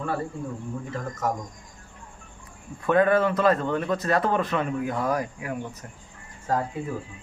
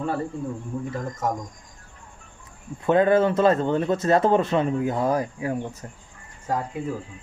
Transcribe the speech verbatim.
সোনালি কিন্তু মুরগিটা হলো কালো। ফোড়াটা যখন তোলা হয়েছে বোধ করছে এত বড় সোনালি মুরগি হয়, এরকম করছে চার কেজি ওজন।